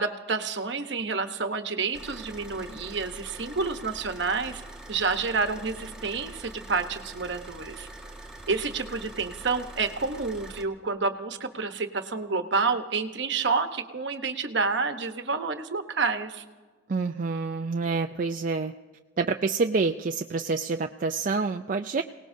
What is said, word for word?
Adaptações em relação a direitos de minorias e símbolos nacionais já geraram resistência de parte dos moradores. Esse tipo de tensão é comum, viu, quando a busca por aceitação global entra em choque com identidades e valores locais. Uhum, é, pois é. Dá para perceber que esse processo de adaptação pode gerar